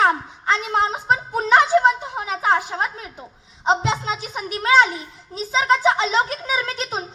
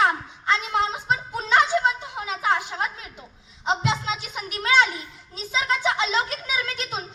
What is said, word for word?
आणि माणूस पण पुन्हा जिवंत होण्याचा आशावाद मिळतो. अभ्यासनाची संधी मिळाली, निसर्गाच्या अलौकिक निर्मितीतून